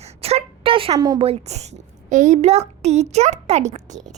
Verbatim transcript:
ছোট্ট শামু বলছি, এই ব্লগটি চার তারিখের।